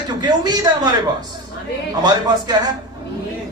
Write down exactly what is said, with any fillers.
क्योंकि उम्मीद है हमारे पास। हमारे पास क्या है?